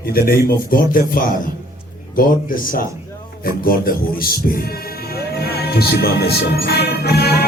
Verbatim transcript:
In the name of God the Father, God the Son, and God the Holy Spirit. Tusimame sote.